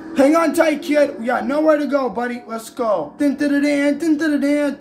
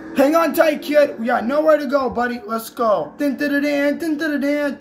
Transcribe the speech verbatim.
Hang on tight, kid. We got nowhere to go, buddy. Let's go. Dun, dun, dun, dun, dun, dun, dun.